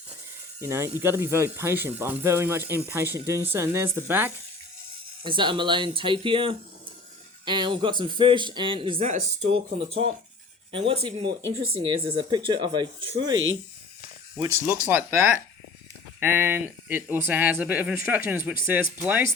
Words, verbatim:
You know, you got to be very patient, but I'm very much impatient doing so. And there's the back. Is that a Malayan tapir? And we've got some fish, and is that a stork on the top? And what's even more interesting is there's a picture of a tree which looks like that, and it also has a bit of instructions which says place